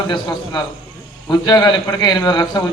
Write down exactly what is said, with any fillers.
తీసుకొస్తున్నారు. ఉద్యోగాలు ఇప్పటికే ఎనిమిది లక్షల